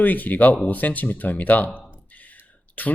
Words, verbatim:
세로의 길이가 오 센티미터입니다.